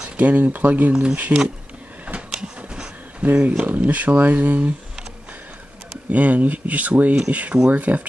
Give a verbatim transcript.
scanning plugins and shit. There you go, initializing, and you just wait, it should work after